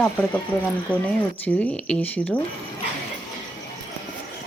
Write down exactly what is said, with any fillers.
అప్పటికప్పుడు అనుకునే వచ్చి వేసిర్రు.